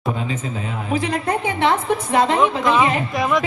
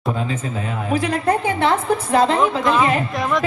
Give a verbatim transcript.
पुराने से नया आया। मुझे लगता है कि अंदाज कुछ ज्यादा ही बदल गया है।